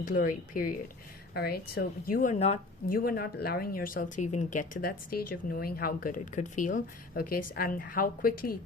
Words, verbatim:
glory, period. All right, so you are not you are not allowing yourself to even get to that stage of knowing how good it could feel, okay, and how quickly